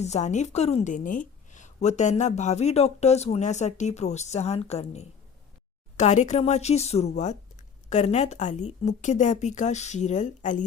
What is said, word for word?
जाणीव करून देणे व त्यांना भावी डॉक्टर्स होण्यासाठी प्रोत्साहन करणे. कार्यक्रमाची सुरुवात करण्यात आली मुख्याध्यापिका शिरल ॲली